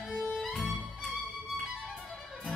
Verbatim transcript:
(no speech)